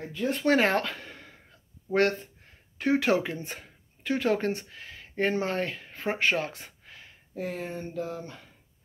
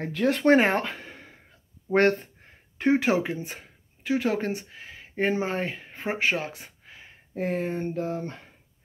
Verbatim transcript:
I just went out with two tokens, two tokens in my front shocks, and um,